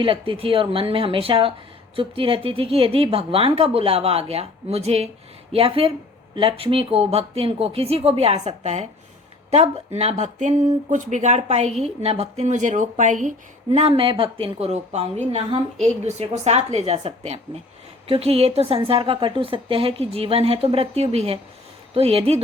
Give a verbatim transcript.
लगती थी और मन में हमेशा चुपती रहती थी कि यदि भगवान का बुलावा आ गया मुझे या फिर लक्ष्मी को, भक्तिन को, किसी को भी आ सकता है, तब ना भक्तिन कुछ बिगाड़ पाएगी, ना भक्तिन मुझे रोक पाएगी, ना मैं भक्तिन को रोक पाऊंगी, ना हम एक दूसरे को साथ ले जा सकते हैं अपने, क्योंकि ये तो संसार का कटु सत्य है कि जीवन है तो मृत्यु भी है। तो यदि